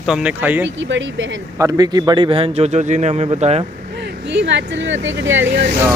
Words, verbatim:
तो हमने खाई है अरबी की बड़ी बहन अरबी की बड़ी बहन जो जो जी ने हमें बताया। ये हिमाचल में होते हैं गडियाली और